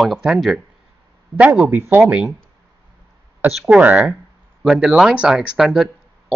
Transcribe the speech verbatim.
point of tangent. That will be forming a square when the lines are extended